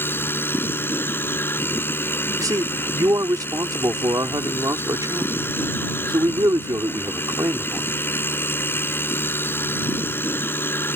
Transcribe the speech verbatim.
See, you are responsible for our having lost our champion, so we really feel that we have a claim upon it.